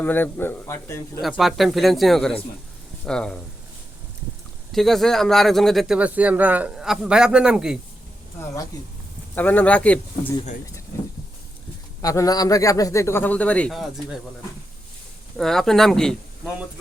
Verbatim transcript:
মানে part time ফ্রিল্যান্সিংও করেন। ঠিক আছে, আমরা আরেকজনকে দেখতে পাচ্ছি। আমরা ভাই আপনার নাম কি? রাকিব। আপনার নাম রাকিব? জি ভাই। আপনার আমরা কি আপনার সাথে একটু কথা বলতে পারি? হ্যাঁ জি ভাই বলেন। আপনার নাম কি? মোহাম্মদ